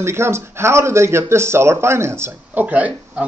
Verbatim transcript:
becomes, how do they get this seller financing? Okay,